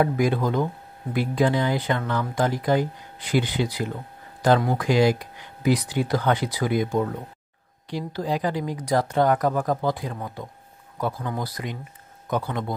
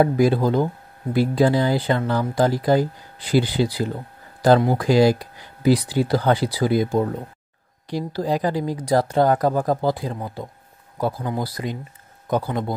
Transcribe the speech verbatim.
বের হলো, বিজ্ঞানে আয়েশার নাম তালিকায় শীর্ষে ছিল। তার মুখে এক বিস্তৃত হাসি ছড়িয়ে পড়ল, কিন্তু একাডেমিক যাত্রা আঁকাবাঁকা পথের মতো, কখনো মসৃণ, কখনো